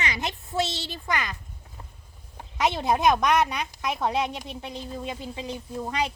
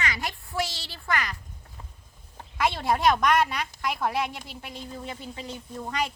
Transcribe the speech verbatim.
อาหารให้ฟรีดีกว่าใครอยู่แถวแถวบ้านนะใครขอแรงยาพินไปรีวิวยาพินไปรีวิวให้